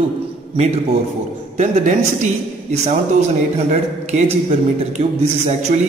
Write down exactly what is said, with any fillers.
meter power four. Then the density is seven thousand eight hundred kilograms per meter cube. This is actually